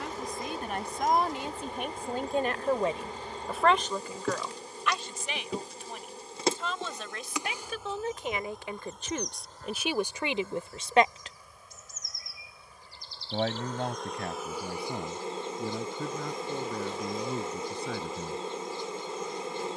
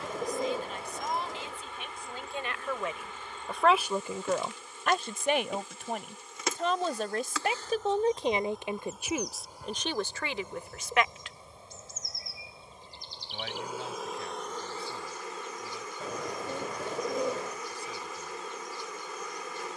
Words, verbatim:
To say that I saw Nancy Hanks Lincoln at her wedding. A fresh-looking girl. I should say over twenty. Tom was a respectable mechanic and could choose, and she was treated with respect. Though I knew not the captain and his son, yet I could not forbear being moved at the sight of him.